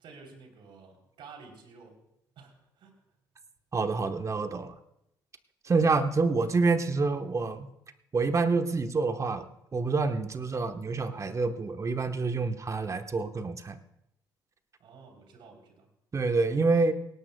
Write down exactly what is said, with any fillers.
再就是那个咖喱鸡肉。好的好的，那我懂了。剩下其实我这边其实我我一般就是自己做的话，我不知道你知不知道牛小排这个部位，我一般就是用它来做各种菜。哦，我知道，我知道。对对，因为